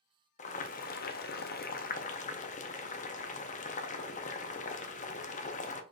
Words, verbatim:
(no speech)